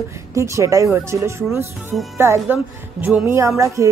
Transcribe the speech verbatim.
ঠিক সেটাই হচ্ছিল। শুরু স্যুপটা একদম জমিয়ে আমরা খেয়ে